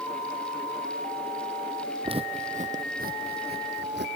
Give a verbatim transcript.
(no speech)